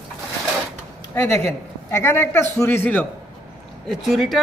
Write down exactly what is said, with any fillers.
এই দেখেন এখানে একটা ছুরি ছিল, এই ছুরিটা